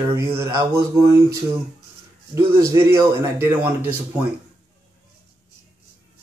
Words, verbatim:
review that I was going to do this video and I didn't want to disappoint.